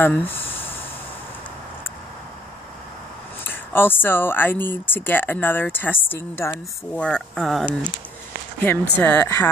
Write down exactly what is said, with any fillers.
Um, also, I need to get another testing done for um, him to have